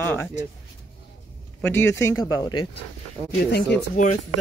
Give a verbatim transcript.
Yes, yes. What do you think about it? Okay, do you think so it's worth the